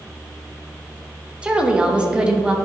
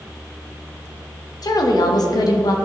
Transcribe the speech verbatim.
Charlie always good and well